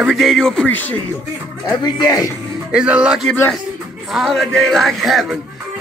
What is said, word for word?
Every day to appreciate you. Every day is a lucky, blessed holiday like heaven.